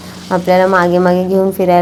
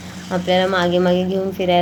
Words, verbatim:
आपल्याला मागे मागे घेऊन फिरायला